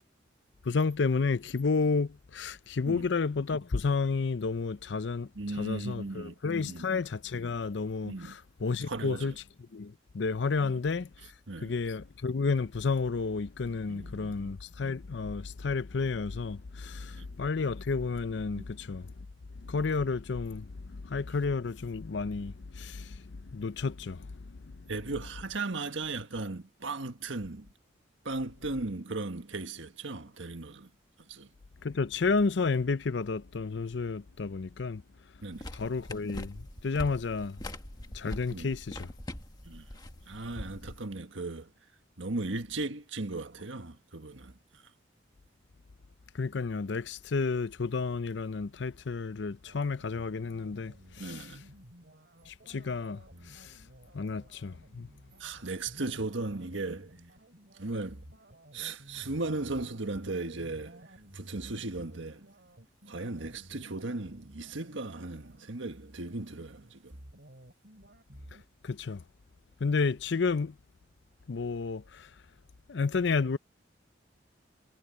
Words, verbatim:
부상 때문에 기복 음. 기복이라기보다 부상이 너무 잦아, 잦아서 그 음. 플레이 음. 스타일 자체가 너무 음. 멋있고 화려하죠. 솔직히 네, 네. 화려한데 네. 그게 결국에는 부상으로 이끄는 그런 스타일 어, 스타일의 플레이어여서 빨리 어떻게 보면은 그쵸 커리어를 좀 하이 커리어를 좀 많이 놓쳤죠. 데뷔하자마자 약간 빵 튼, 빵 뜬 그런 케이스였죠. 데릭 로즈 선수. 그쵸 최연소 엠브이피 받았던 선수였다 보니까 네네. 바로 거의 뜨자마자 잘 된 음. 케이스죠. 아, 안타깝네요. 그, 너무 일찍 진 것 같아요. 그분은. 그러니까요 넥스트 조던이라는 타이틀을 처음에 가져가긴 했는데 네네. 쉽지가 않았죠. 넥스트 조던, 이게 정말 수, 수많은 선수들한테 이제 붙은 수식어인데, 과연 넥스트 조던이 있을까 하는 생각이 들긴 들어요, 지금. 그쵸. 근데 지금 뭐 앤서니 에드워드